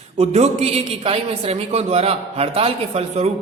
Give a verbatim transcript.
उद्योग की एक इकाई में श्रमिकों द्वारा हड़ताल के फलस्वरूप